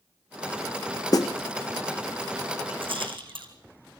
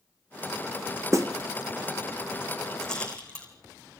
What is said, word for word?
(no speech)